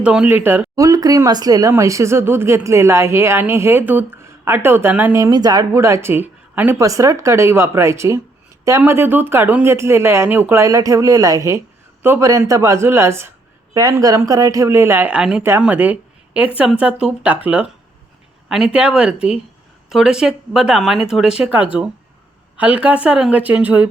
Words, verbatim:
दोन लिटर फुल क्रीम असलेलं म्हैशीचं दूध घेतलेलं आहे आणि हे दूध आटवताना नेहमी जाडबुडाची आणि पसरट कढई वापरायची। त्यामध्ये दूध काढून घेतलेलं आहे आणि उकळायला ठेवलेलं आहे। तोपर्यंत बाजूलाच पॅन गरम करायला ठेवलेला आहे आणि त्यामध्ये एक चमचा तूप टाकलं आणि त्यावरती थोडेसे बदाम आणि थोडेसे काजू हलकासा रंग चेंज होई